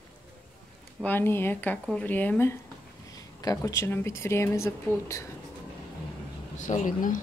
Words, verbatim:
Vani je kako vrijeme, kako će nam biti vrijeme za put. Solidno.